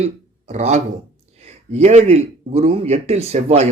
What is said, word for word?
ராகு, ஏழில் குருவும் எட்டில் செவ்வாயும்